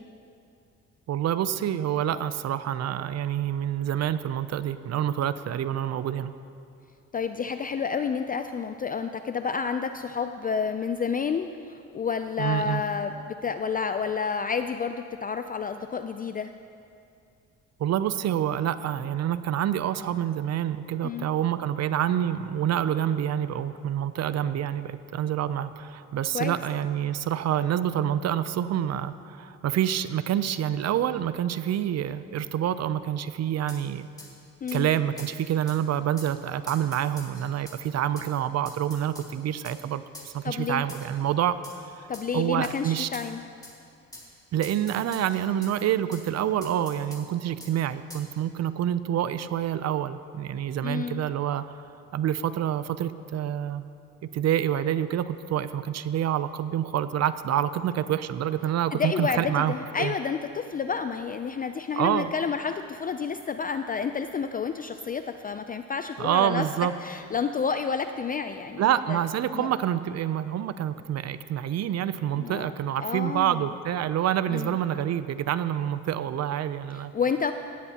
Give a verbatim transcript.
والله بُصّي، هو لأ الصراحة أنا يعني من زمان في المنطقة دي، من أول ما اتولدت تقريبًا وأنا موجود هنا. طيب دي حاجة حلوة أوي إن أنت قاعد في المنطقة، أنت كده بقى عندك صحاب من زمان إمم، إمم. والّا بت والّا والّا عادي برضه بتتعرّف على أصدقاء جديدة؟ والله بُصّي، هو لأ، يعني أنا كان عندي آه أصحاب من زمان وكده وبتاع، إمم، وهُم كانوا بعيد عني ونقلوا جنبي يعني بقوا من منطقة جنبي يعني، بقيت أنزل أقعد معاهم. بس لأ، كويس. يعني الصراحة الناس بتوع المنطقة نفسهم ما ما فيش ما كانش يعني الأول ما كانش في ارتباط أو ما كانش في يعني إمم، كلام، ما كانش في كده إن أنا ب بانزل أت أتعامل معاهم وإن أنا يبقى في تعامل كده مع بعض، رغم إن أنا كنت كبير ساعتها برضه، بس ما كانش طب في تعامل، ليه؟ يعني الموضوع طب ليه، ليه ما هو كانش في مش تعامل؟ لإن أنا يعني أنا من النوع إيه، اللي كنت الأول آه، يعني ما كنتش اجتماعي، كنت ممكن أكون انطوائي شوية الأول، يعني زمان كده إمم، اللي هو قبل الفترة فترة آه، ابتدائي وإعدادي وكده كنت انطوائي، فما كانش ليّا علاقات بيهم خالص، بالعكس ده علاقتنا كانت وحشة لدرجة إن أنا كنت ابتدائي ممكن أتخانق وإعدادي معاهم ده أيوه، حرفيًا. ده أنت طفل بقى، ما هي إحنا دي إحنا هنا آه، بنتكلم مرحلة الطفولة دي لسه بقى أنت أنت لسه ما كوّنتش شخصيتك، فما ت ينفعش تقول على آه نفْسك بالضبط. لا انطوائي ولا اجتماعي يعني لأ، مع أنت ذلك هُم آه، كانوا انت هُم كانوا اجتماع اجتماعيين يعني في المنطقة، كانوا عارفين بعض آه، وبتاع، اللي هو أنا بالنسبة إمم، لهم أنا غريب، يا جدعان أنا من المنطقة والله عادي يعني أنا وأنت؟